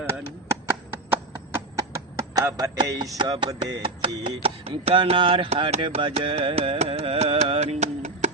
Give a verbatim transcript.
আবার এই সব দেখি কানার হাট বাজার।